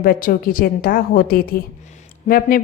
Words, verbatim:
बच्चों की चिंता होती थी। मैं अपने